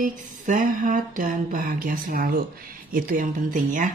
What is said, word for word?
Sehat dan bahagia selalu. Itu yang penting ya.